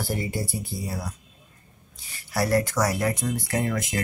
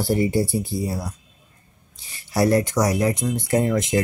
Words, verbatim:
से डिटेल्सिंग की है। हाईलाइट्स को हाईलाइट्स में मिस करें और शेड